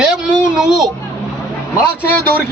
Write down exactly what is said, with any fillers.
ఏము నువ్వు మలాక్షయ్య దొరికి